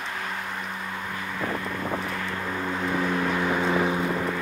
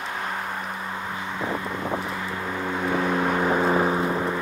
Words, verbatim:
(no speech)